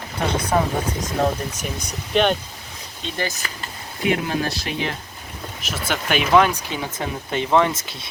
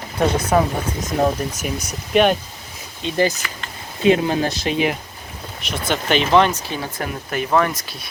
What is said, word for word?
Те ж саме двадцять вісім на один сімдесят п'ять. І десь фірмене ще є, що це тайванський, але це не тайванський.